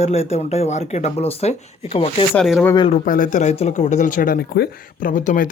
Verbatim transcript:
షేర్లు అయితే ఉంటాయి వారికే డబ్బులు వస్తాయి. ఇక ఒకేసారి ఇరవై వేల రూపాయలు అయితే రైతులకు విడుదల చేయడానికి ప్రభుత్వం అయితే